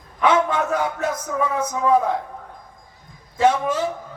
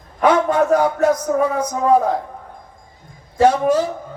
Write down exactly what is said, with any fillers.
हा माझा आपल्या सर्वांना सवाल आहे. त्यामुळं